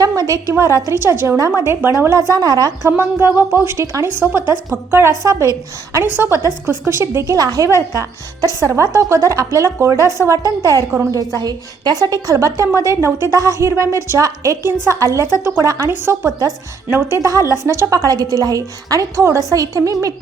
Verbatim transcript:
मध्ये किंवा रात्रीच्या जेवणामध्ये बनवला जाणारा खमंग व पौष्टिक आणि सोबतच फक्कड असा बेत आणि सोबतच खुसखुशीत देखील आहे बरं का। तर सर्वात अगोदर आपल्याला कोरडं असं वाटण तयार करून घ्यायचं आहे। त्यासाठी खलबत्त्यामध्ये नऊ ते दहा हिरव्या मिरच्या, एक इंच आल्याचा तुकडा आणि सोबतच नऊ ते दहा लसणाच्या पाकळ्या घेतलेल्या आहे आणि थोडंसं इथे मी मीठ